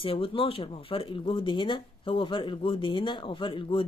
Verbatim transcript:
يساوي اتناشر. ما هو فرق الجهد هنا هو فرق الجهد هنا او فرق الجهد